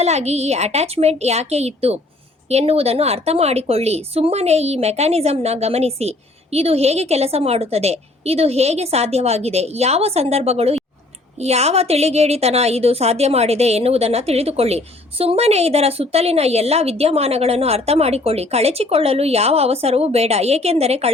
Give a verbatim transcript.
ಅಸಲಾಗಿ ಈ ಅಟ್ಯಾಚ್ಮೆಂಟ್ ಯಾಕೆ ಇತ್ತು ಎನ್ನುವುದನ್ನು ಅರ್ಥ ಮಾಡಿಕೊಳ್ಳಿ. ಸುಮ್ಮನೆ ಈ ಮೆಕ್ಯಾನಿಸಮ್ನ ಗಮನಿಸಿ. ಇದು ಹೇಗೆ ಕೆಲಸ ಮಾಡುತ್ತದೆ, ಇದು ಹೇಗೆ ಸಾಧ್ಯವಾಗಿದೆ, ಯಾವ ಸಂದರ್ಭಗಳು, ಯಾವ ತಿಳಿಗೇಡಿತನ ಇದು ಸಾಧ್ಯ ಮಾಡಿದೆ ಎನ್ನುವುದನ್ನು ತಿಳಿದುಕೊಳ್ಳಿ. ಸುಮ್ಮನೆ ಇದರ ಸುತ್ತಲಿನ ಎಲ್ಲ ವಿದ್ಯಮಾನಗಳನ್ನು ಅರ್ಥ ಮಾಡಿಕೊಳ್ಳಿ. ಕಳಚಿಕೊಳ್ಳಲು ಯಾವ ಅವಸರವೂ ಬೇಡ, ಏಕೆಂದರೆ